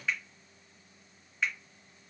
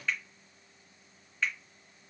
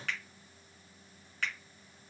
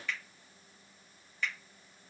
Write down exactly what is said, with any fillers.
(no speech)